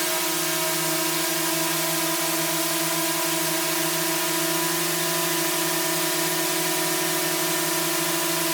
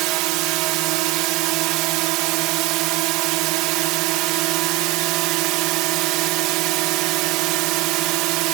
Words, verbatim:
(no speech)